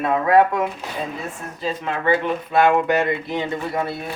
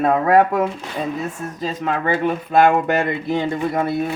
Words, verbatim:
And I wrap them, and this is just my regular flour batter again that we're going to use.